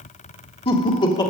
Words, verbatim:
(no speech)